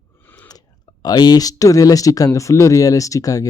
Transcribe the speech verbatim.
ಎಷ್ಟು ರಿಯಲಿಸ್ಟಿಕ್ ಅಂದರೆ full realistic ಆಗಿ